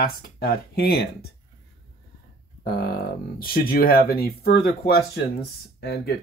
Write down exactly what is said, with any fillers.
task at hand. Um, should you have any further questions and get